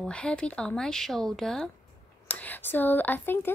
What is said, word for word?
have it on my shoulder. So I think this